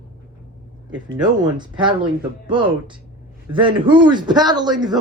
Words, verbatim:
If no one's paddling the boat, then who's paddling the